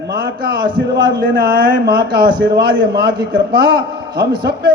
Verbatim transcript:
माँ का आशीर्वाद लेना है, माँ का आशीर्वाद, ये माँ की कृपा हम सब पे